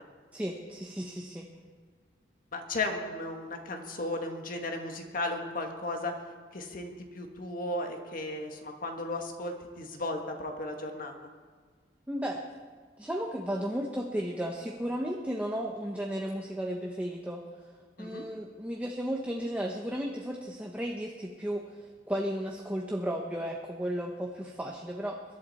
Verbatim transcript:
Sì, sì, sì, sì, sì. Ma c'è un una canzone, un genere musicale, un qualcosa che senti più tuo e che, insomma, quando lo ascolti ti svolta proprio la giornata? Beh, diciamo che vado molto a periodo, sicuramente non ho un genere musicale preferito. Mh-mh. Mm, mi piace molto in generale, sicuramente forse saprei dirti più quali non ascolto proprio, ecco, quello è un po' più facile, però